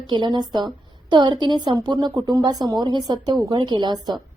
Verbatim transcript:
केलं नसतं तर तिने संपूर्ण कुटुंबासमोर हे सत्य उघड केलं असतं.